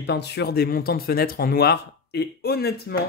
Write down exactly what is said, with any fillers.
peintures des montants de fenêtres en noir. Et honnêtement,